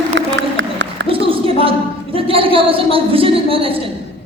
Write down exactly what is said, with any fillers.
दोस्तों उसके बाद इधर क्या लिखा है वैसे my vision in my lifestyle